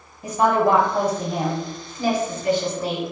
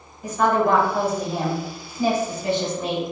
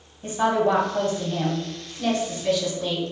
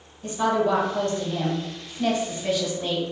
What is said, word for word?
His father walked close to him, sniffed suspiciously,